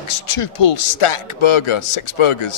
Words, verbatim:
Qutuple stack burger, six burgers.